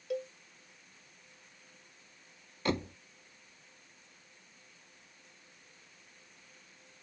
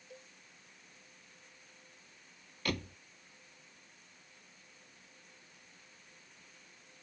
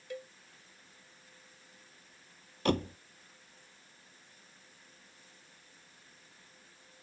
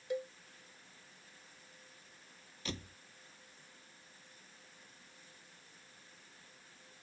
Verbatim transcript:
(no speech)